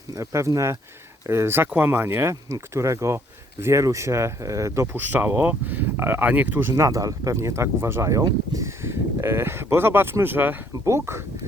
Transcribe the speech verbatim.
pewne zakłamanie, którego wielu się dopuszczało, a niektórzy nadal pewnie tak uważają. Bo zobaczmy, że Bóg